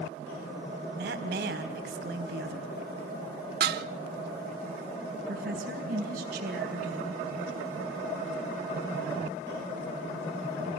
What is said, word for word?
That man, exclaimed the other. Professor in his chair again.